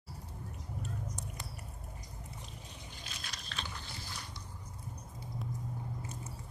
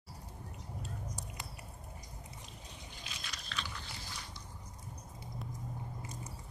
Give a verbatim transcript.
(no speech)